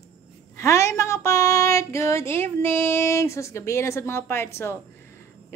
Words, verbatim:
Hi mga part! Good evening! Sus, gabi na sa mga part. So,